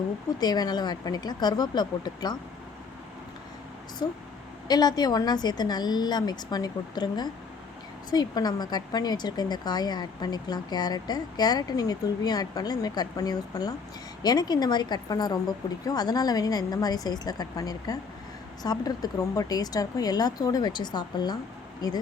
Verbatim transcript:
உப்பு தேவையான அளவு ஆட் பண்ணிக்கலாம், கருவேப்பிலை போட்டுக்கலாம். ஸோ எல்லாத்தையும் ஒன்றா சேர்த்து நல்லா மிக்ஸ் பண்ணி கொடுத்துருங்க. ஸோ இப்போ நம்ம கட் பண்ணி வச்சுருக்க இந்த காயை ஆட் பண்ணிக்கலாம். கேரட்டை கேரட்டை நீங்கள் துருவியும் ஆட் பண்ணலாம், இந்தமாதிரி கட் பண்ணி யூஸ் பண்ணலாம். எனக்கு இந்த மாதிரி கட் பண்ணால் ரொம்ப பிடிக்கும், அதனால் வேணி நான் இந்த மாதிரி சைஸில் கட் பண்ணியிருக்கேன். சாப்பிட்றதுக்கு ரொம்ப டேஸ்ட்டாக இருக்கும், எல்லாத்தோடு வச்சு சாப்பிட்லாம். இது